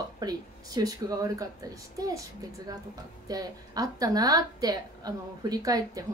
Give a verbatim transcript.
やっぱり収縮が悪かったりして出血がとかってあったなってあの振り返って